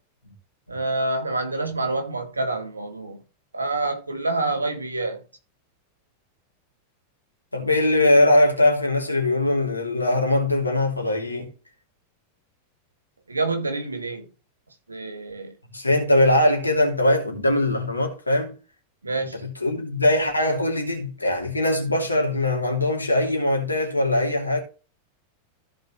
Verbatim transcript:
آه، احنا ما عندناش معلومات مؤكدة عن الموضوع. آه، كلها غيبيات. طب ايه اللي رأيك طيب في الناس اللي بيقولوا ان الاهرامات دول بناها فضائيين؟ جابوا الدليل منين؟ اصل. بس انت بالعقل كده انت واقف قدام الاهرامات فاهم، انت ماشي. بتقول ازاي حاجة كل دي، يعني في ناس بشر ما عندهمش اي معدات ولا اي حاجة.